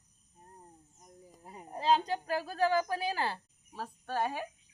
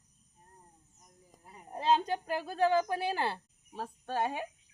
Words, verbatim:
अरे आमच्या प्रभू जवळ पण आहे ना, मस्त आहे.